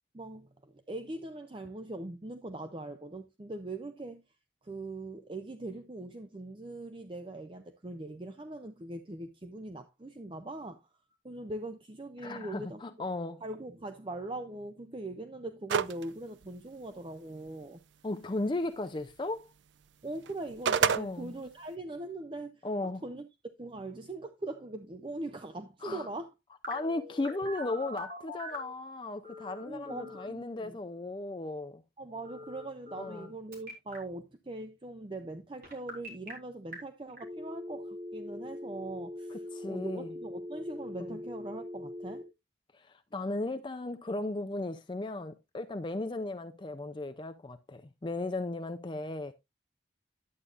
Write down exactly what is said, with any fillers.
막 애기들은 잘못이 없는 거 나도 알거든. 근데 왜 그렇게 그 애기 데리고 오신 분들이 내가 애기한테 그런 얘기를 하면은 그게 되게 기분이 나쁘신가 봐. 그래서 내가 기저귀 여기다가 어. 달고 가지 말라고 그렇게 얘기했는데 그걸 내 얼굴에다 던지고 가더라고. 어, 던지기까지 했어? 어, 그래, 이거 이렇게 어. 돌돌 딸기는 했는데 딱 어. 던졌는데 그거 알지? 생각보다 그게 무거우니까 아프더라. 아니, 기분이 너무 나쁘잖아. 그 다른 어, 사람들 맞아. 다 있는 데서. 어, 맞아. 그래가지고 나도 어. 이거를 과연 어떻게 좀 내 멘탈 케어를 일하면서 멘탈 케어가 필요할 것 같기는 해서 그치. 어, 너 같으면 어떤 식으로 멘탈 케어를 할 것 같아? 나는 일단 그런 부분이 있으면 일단 매니저님한테 먼저 얘기할 것 같아. 매니저님한테